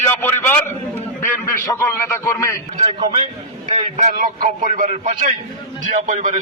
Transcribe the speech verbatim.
পরিবার বিএনপির সকল নেতা কর্মী কমে এই দেড় লক্ষ পরিবারের পাশেই জিয়া পরিবারের